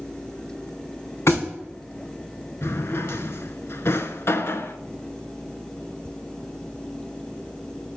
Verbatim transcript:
(no speech)